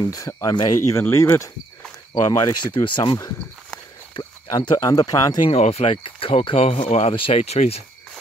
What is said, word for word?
and I may even leave it, or I might actually do some under, under planting of like cocoa or other shade trees